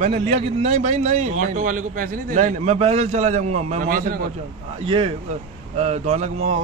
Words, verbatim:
मैंने लिया कि नहीं भाई नहीं, तो ऑटो वाले को पैसे नहीं देने? नहीं, मैं पैदल चला जाऊंगा, मैं वहाँ तक पहुँचा। ये धौला